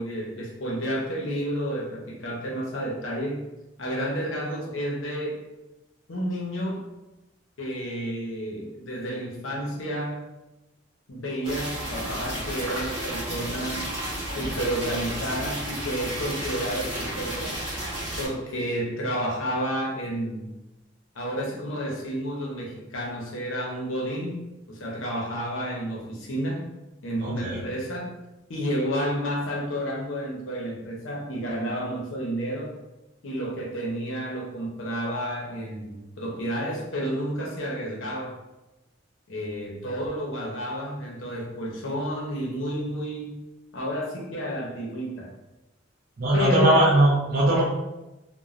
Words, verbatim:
de, de spoilearte el libro, de platicarte más a detalle, a grandes rasgos es de un niño que desde la infancia veía a su papá que era una persona súper organizada y que él consideraba exitoso porque trabajaba en, ahora sí como decimos los mexicanos, era un godín, o sea, trabajaba en la oficina, en Ok. una empresa, y llegó al más alto rango dentro de la empresa y ganaba mucho dinero, y lo que tenía lo compraba en propiedades, pero nunca se arriesgaba. Eh, todo lo guardaba dentro del colchón y muy, muy, ahora sí que a la antigüita. No, no tomaba, Pero no, no tomaba